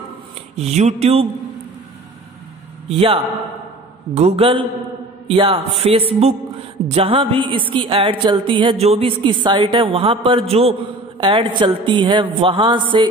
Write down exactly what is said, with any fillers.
YouTube या Google या Facebook, जहां भी इसकी ऐड चलती है, जो भी इसकी साइट है वहां पर जो ऐड चलती है वहां से